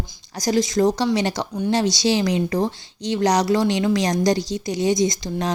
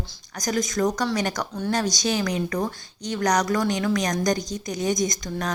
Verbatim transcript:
అసలు శ్లోకం వెనక ఉన్న విషయం ఏంటో ఈ వ్లాగ్లో నేను మీ అందరికీ తెలియజేస్తున్నాను.